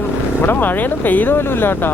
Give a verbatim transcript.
ഇവിടെ മഴയൊന്നും പെയ്ത പോലും ഇല്ല കേട്ടോ.